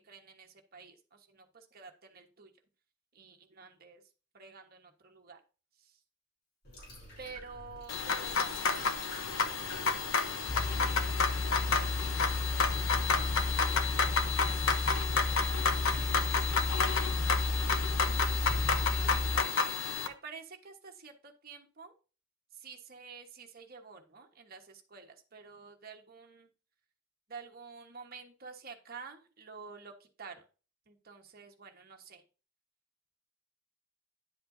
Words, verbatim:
creen en ese país, o si no, pues quédate en el tuyo y, y no andes fregando en otro lugar. Pero... me parece que hasta cierto tiempo sí se, sí se llevó, ¿no? En las escuelas, pero de algún... de algún momento hacia acá lo, lo quitaron. Entonces, bueno, no sé.